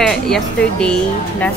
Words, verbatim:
Yesterday, nasa